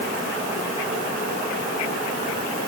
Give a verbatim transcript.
(no speech)